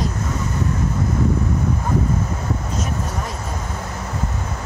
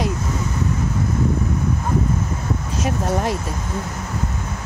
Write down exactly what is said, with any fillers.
بحب the light.